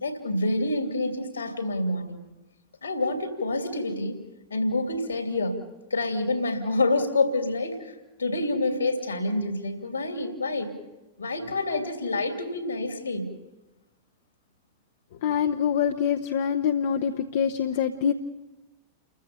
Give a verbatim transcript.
like very encouraging start to my morning. I wanted positivity, and Google said, here, cry. Even my horoscope is like, today you may face challenges. Like, why? Why? Why can't I just lie to me nicely? And Google gives random notifications at the